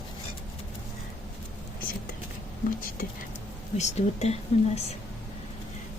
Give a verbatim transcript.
Ось так, бачите, ось тут у нас